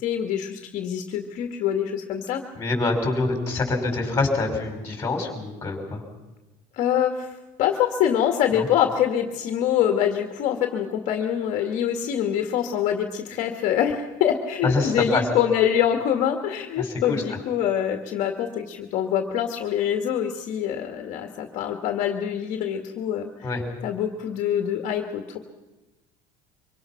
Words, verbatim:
ou des choses qui existent plus, tu vois? Des choses comme ça. Mais même dans la tournure de certaines de tes phrases, tu as vu une différence ou quand même pas? Heu, pas forcément, ça Non? dépend. Après des petits mots, heu, bah, du coup, en fait, mon compagnon, heu, lit aussi, donc des fois, on s'envoie des petites refs, heu, Ah ça, c'est de sympa livres ça. qu'on a lus en commun. Ah, c'est Donc cool du ça. coup, heu, puis maintenant, c'est que tu tu en vois plein sur les réseaux aussi, heu, là, ça parle pas mal de livres et tout, heu, Ouais. tu as beaucoup de de hype autour.